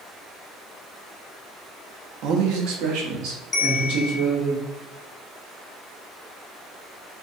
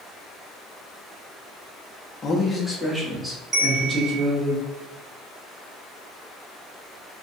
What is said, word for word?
All these expressions, and particularly